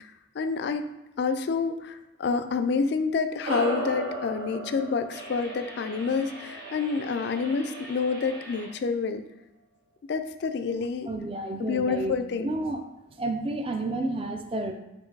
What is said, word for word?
And I also uh, amazing that how that uh, nature works for that animals, and uh, animals know that nature will. That's the really Oh yeah, you're beautiful right. You thing. know, every animal has their